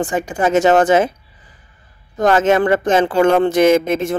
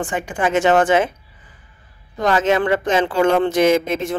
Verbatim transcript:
সাইডটাতে আগে যাওয়া যায়। তো আগে আমরা প্ল্যান করলাম যে বেবি